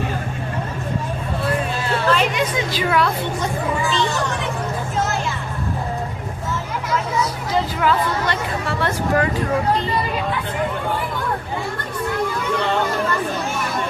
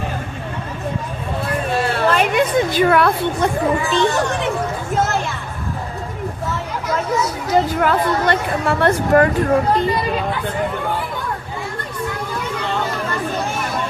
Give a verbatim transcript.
Why does a giraffe look like Whoopi? Why does the giraffe look like Mama's burnt roti?